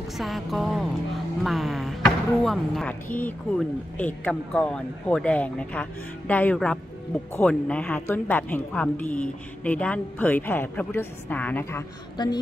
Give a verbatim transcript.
ซ่าก็มาร่วมงานที่คุณเอกกำกรโพแดงนะคะได้รับบุคคลนะคะต้นแบบแห่งความดีในด้านเผยแผ่พระพุทธศาสนานะคะตอนนี้